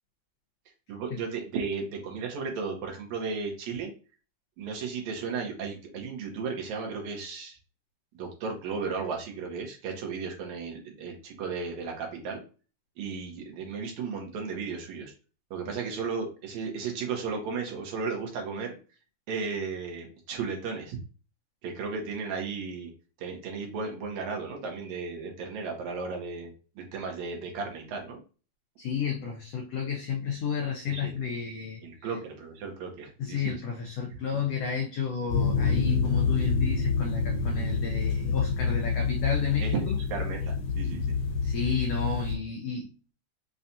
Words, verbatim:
Luego, yo de, de, de comida, sobre todo, por ejemplo, de Chile, no sé si te suena, hay, hay hay un youtuber que se llama, creo que es Doctor Clover o algo así, creo que es, que ha hecho vídeos con el, el chico de, de la capital y de- me he visto un montón de vídeos suyos. Lo que pasa es que solo, ese, ese chico solo come o solo le gusta comer eh, chuletones, que creo que tienen ahí, ten- tenéis buen, buen ganado, ¿no? También de, de ternera para la hora de, de temas de, de carne y tal, ¿no? Sí, el profesor Clocker siempre sube Sí, recetas sí, de... el Clocker, profesor Clocker. Sí, Sí, sí, el sí. profesor Clocker ha hecho ahí, como tú bien dices, con, la, ca- con el de Oscar de la capital de Ese, México. Oscar Meza. Sí, sí, sí. Sí, no, y,